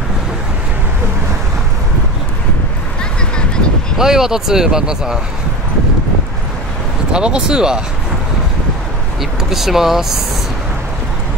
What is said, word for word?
はい、ワトツー、バンバさん。タバコ吸うわ。一服します。